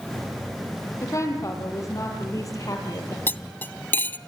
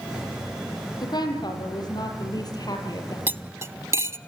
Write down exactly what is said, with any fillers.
The grandfather was not the least happy of them.